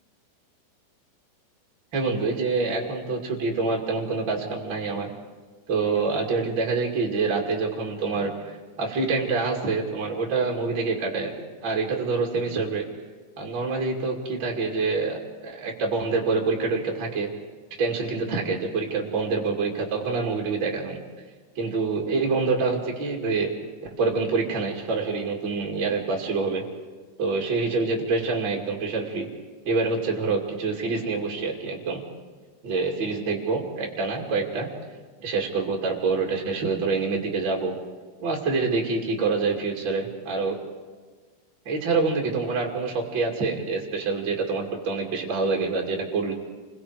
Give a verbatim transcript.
হ্যাঁ বন্ধু, এই যে এখন তো ছুটি, তোমার তেমন কোনো কাজ কাম নাই আমার। তো আলটিমেটলি দেখা যায় কি যে রাতে যখন তোমার ফ্রি টাইমটা আছে তোমার, ওটা মুভি থেকে কাটায়। আর এটা তো ধরো সেমিস্টার ব্রেক। আর নর্মালি তো কি থাকে যে একটা বন্ধের পরে পরীক্ষা টরীক্ষা থাকে, টেনশন কিন্তু থাকে যে পরীক্ষার বন্ধের পর পরীক্ষা, তখন আর মুভি টুভি দেখা হয় না। কিন্তু এই বন্ধটা হচ্ছে কি যে পরে কোনো পরীক্ষা নাই, সরাসরি নতুন ইয়ারের ক্লাস শুরু হবে। তো সেই হিসেবে যেহেতু প্রেশার নাই, একদম প্রেশার ফ্রি। এবার হচ্ছে ধরো কিছু সিরিজ নিয়ে বসছি আর কি, একদম যে সিরিজ দেখবো একটা না কয়েকটা, শেষ করব, তারপর ওটা শেষ হলে ধরো এনিমের দিকে যাব। আস্তে ধীরে দেখি কি করা যায় ফিউচারে আরো। এছাড়া বন্ধু কি তোমার আর কোনো শখ কি আছে যে স্পেশাল, যেটা তোমার করতে অনেক বেশি ভালো লাগে বা যেটা করলে